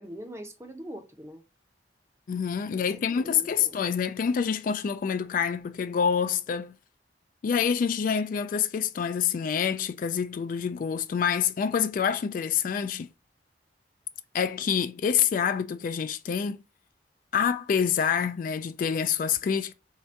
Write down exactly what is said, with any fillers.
minha não é a escolha do outro, né? Uhum. E aí tem muitas questões, né? Tem muita gente que continua comendo carne porque gosta. E aí a gente já entra em outras questões, assim, éticas e tudo de gosto. Mas uma coisa que eu acho interessante é que esse hábito que a gente tem, apesar, né, de terem as suas críticas,